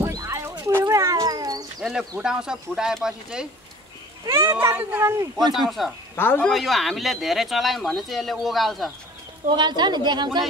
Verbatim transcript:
ओइ आयो उयो आयो यसले फुटाउँछ फुटाएपछि चाहिँ पचाउँछ अब यो हामीले धेरै चलायौं भने चाहिँ यसले ओगाल्छ ओगाल्छ नि देखाउँछ